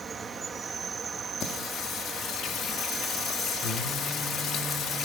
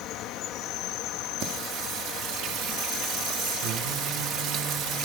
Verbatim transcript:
(no speech)